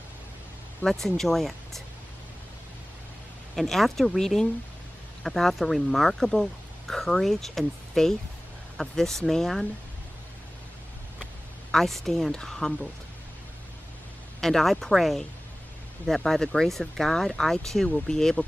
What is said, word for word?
Let's enjoy it. And after reading about the remarkable courage and faith of this man, I stand humbled. And I pray that by the grace of God, I too will be able